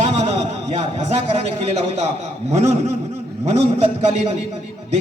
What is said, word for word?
या रजाकाराने केलेला होता. म्हणून म्हणून तत्कालीन